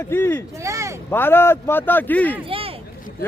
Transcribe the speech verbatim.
भारत माता की